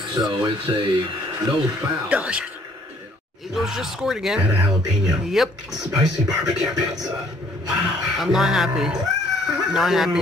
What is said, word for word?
So it's a no foul. Gosh. Eagles just scored again. And a jalapeno. Yep. Spicy barbecue pizza. Wow. I'm not happy. Not happy.